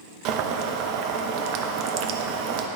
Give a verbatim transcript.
(no speech)